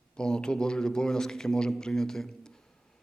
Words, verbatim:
повноту Божої любові, наскільки можемо прийняти